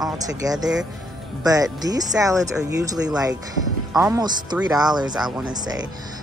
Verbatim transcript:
all together. But these salads are usually like almost three dollars, I want to say.